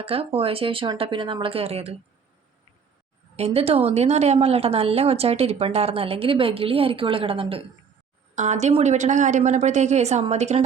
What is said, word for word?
ഒക്കെ പോയ ശേഷം പിന്നെ നമ്മൾ കയറിയത്. എന്ത് തോന്നിയെന്ന് അറിയാൻ പാടില്ല കേട്ടോ, നല്ല കൊച്ചായിട്ട് ഇരിപ്പുണ്ടായിരുന്നു, അല്ലെങ്കിൽ ബഗിളി ആയിരിക്കുള്ളൂ കിടന്നുണ്ട്. ആദ്യം മുടി വെട്ടണ കാര്യം പറഞ്ഞപ്പോഴത്തേക്ക് സമ്മതിക്കണം